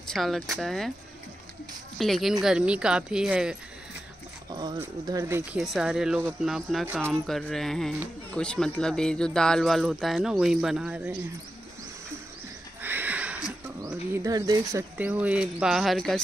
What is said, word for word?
अच्छा लगता है, लेकिन गर्मी काफ़ी है। और उधर देखिए सारे लोग अपना अपना काम कर रहे हैं, कुछ मतलब ये जो दाल वाल होता है ना वही बना रहे हैं। और इधर देख सकते हो एक बाहर का